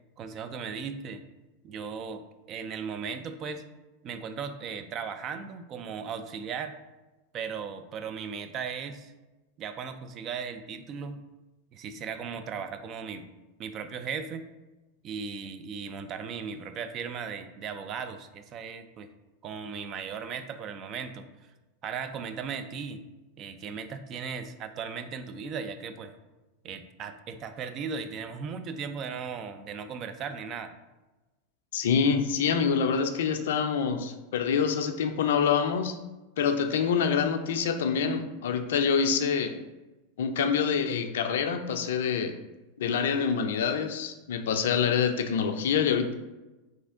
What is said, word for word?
consejo que me diste. Yo en el momento pues me encuentro eh, trabajando como auxiliar, pero, pero mi meta es, ya cuando consiga el título, sí será como trabajar como mi, mi propio jefe y, y montar mi, mi propia firma de, de abogados. Esa es pues como mi mayor meta por el momento. Ahora coméntame de ti, eh, qué metas tienes actualmente en tu vida, ya que pues eh, a- estás perdido y tenemos mucho tiempo de no, de no conversar ni nada. Sí, sí, amigo, la verdad es que ya estábamos perdidos, hace tiempo no hablábamos, pero te tengo una gran noticia también. Ahorita yo hice un cambio de carrera, pasé de, del área de humanidades, me pasé al área de tecnología y ahorita